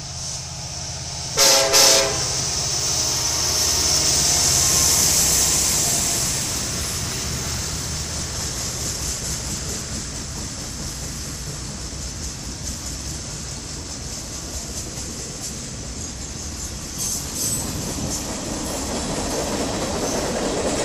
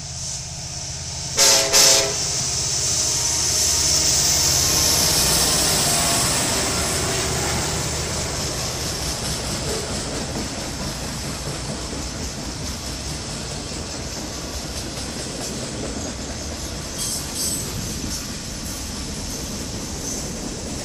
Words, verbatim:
(no speech)